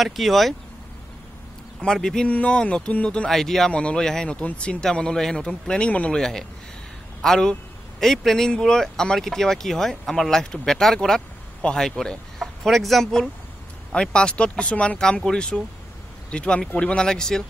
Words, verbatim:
আর কি হয় আমাৰ বিভিন্ন নতুন নতুন আইডিয়া মনলৈ আহে নতুন চিন্তা মনলৈ আহে নতুন প্ল্যানিং মনলৈ আহে আৰু এই প্ল্যানিংবোৰ আমাৰ কেতিয়াবা কি হয় আমাৰ লাইফটো বেটাৰ কৰাত সহায় কৰে ফৰ এক্সাম্পল আমি পাষ্টত কিছুমান কাম কৰিছো যেটো আমি কৰিব নালাগিছিল